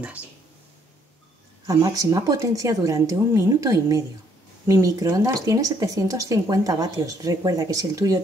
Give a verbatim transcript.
a máxima potencia durante un minuto y medio. Mi microondas tiene setecientos cincuenta vatios. Recuerda que si el tuyo